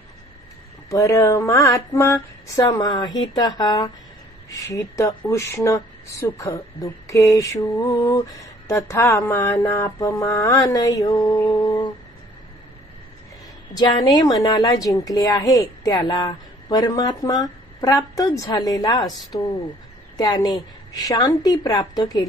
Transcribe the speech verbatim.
परमात्मा समाहितः शीत उष्ण सुख दुःखेषु तथा मानापमानयो। ज्याने मनाला जिंकले आहे त्याला परमात्मा प्राप्त झालेला असतो. त्याने शांती प्राप्त केली